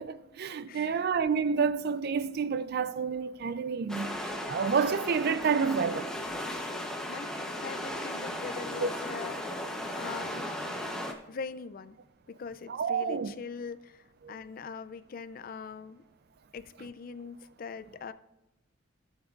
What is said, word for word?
Yeah, I mean, that's so tasty, but it has so many calories. Uh, what's your favorite kind of weather? My favorite weather is uh, um, rainy one because it's really Oh, chill and uh, we can uh, experience that. Uh,